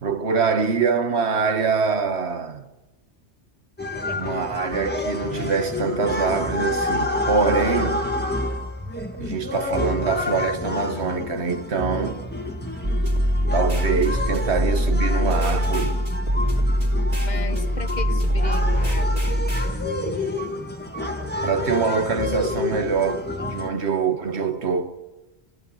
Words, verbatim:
Procuraria uma área, uma área que não tivesse tantas árvores assim. Porém, a gente está falando da floresta amazônica, né? Então, talvez tentaria subir numa árvore. Mas para que subiria numa árvore? Para ter uma localização melhor de onde eu, onde eu tô.